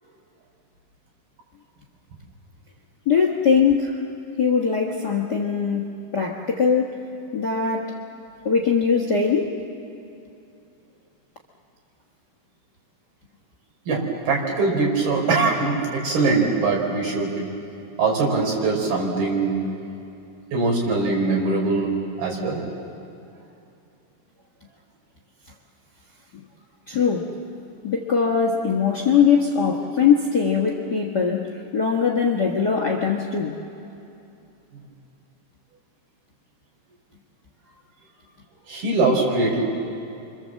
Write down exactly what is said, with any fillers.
Do you think he would like something practical that we can use daily? Yeah, practical gifts are excellent, but we should also consider something emotionally memorable as well. True, because emotional gifts often stay with people longer than regular items do. He loves creative